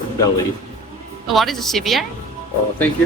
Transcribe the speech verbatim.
belly. Oh, what is it, severe? Oh, thank you.